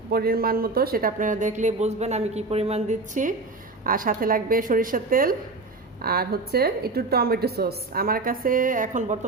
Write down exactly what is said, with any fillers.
পরিমাণ মতো সেটা আপনারা দেখলে বুঝবেন আমি কি পরিমাণ দিচ্ছি। আর সাথে লাগবে সরিষার তেল আর হচ্ছে একটু টমেটো সস। আমার কাছে এখন বর্তমানে